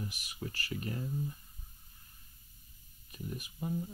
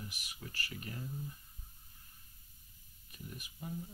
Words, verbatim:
switch again to this one.